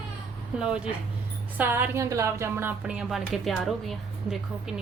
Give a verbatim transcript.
ਲਓ ਜੀ, ਸਾਰੀਆਂ ਗੁਲਾਬ ਜਾਮਣਾ ਆਪਣੀਆਂ बन के तैयार हो गई। देखो कि